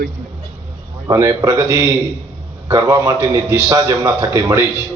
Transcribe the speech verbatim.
અને પ્રગતિ કરવા માટેની દિશા જેમના થકી મળી છે.